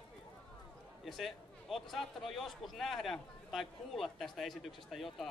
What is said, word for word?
Ja se, oot saattanut joskus nähdä tai kuulla tästä esityksestä jotain.